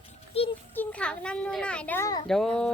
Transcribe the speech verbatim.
กินกินข้าวน้ำหนูหน่อยเด้อโด